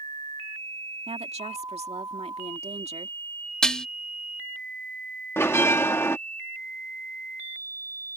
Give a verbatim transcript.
Now that Jasper's love might be endangered,